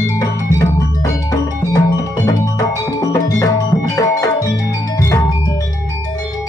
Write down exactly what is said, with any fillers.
(no speech)